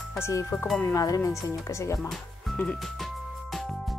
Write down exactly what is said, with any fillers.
Así fue como mi madre me enseñó que se llamaba.